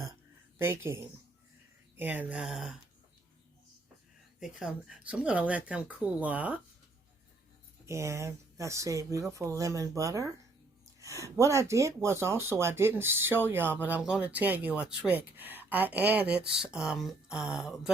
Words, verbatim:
baking. And uh, they come, so I'm going to let them cool off. And that's a beautiful lemon butter. What I did was also, I didn't show y'all, but I'm going to tell you a trick. I added um, uh,